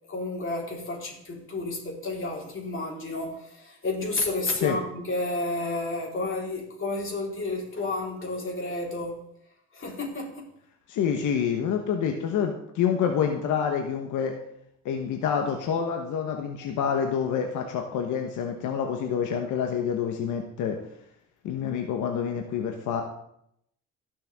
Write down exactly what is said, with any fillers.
comunque che facci più tu rispetto agli altri, immagino. È giusto che sia Sì. anche, come, come si suol dire, il tuo antro segreto. Sì, sì, non ti ho detto, se- chiunque può entrare, chiunque è invitato. C'ho la zona principale dove faccio accoglienza, mettiamola così, dove c'è anche la sedia dove si mette il mio amico quando viene qui per fare